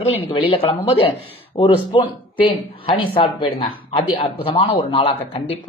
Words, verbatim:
இன்னைக்கு வெளியில கிளம்பும்போது ஒரு ஸ்பூன் தேன் ஹனி சாப்பிட்டு போயிடுங்க. அதி அற்புதமான ஒரு நாளாக கண்டிப்பா